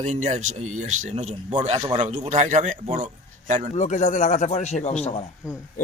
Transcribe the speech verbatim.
India এসছে নতুন বড় এত বড় হবে, দু ফুট হাইট হবে, বড় লোকে যাতে লাগাতে পারে সেই ব্যবস্থা করা।